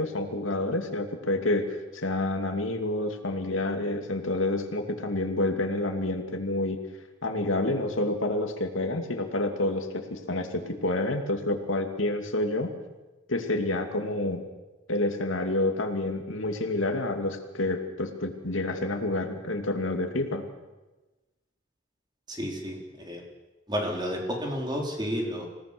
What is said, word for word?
son jugadores, sino que puede que sean amigos, familiares, entonces es como que también vuelven el ambiente muy amigable, no solo para los que juegan, sino para todos los que asistan a este tipo de eventos, lo cual pienso yo que sería como el escenario también muy similar a los que pues, pues llegasen a jugar en torneos de FIFA. Sí, sí. eh, bueno, lo de Pokémon Go sí lo,